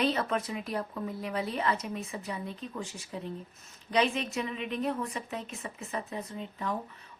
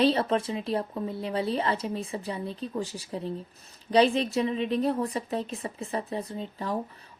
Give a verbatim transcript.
नई अपॉर्चुनिटी आपको मिलने वाली है। आज हम ये सब जानने की कोशिश करेंगे। गाइज एक जनरल रीडिंग है, हो सकता है कि सबके साथ रेजोनेट ना हो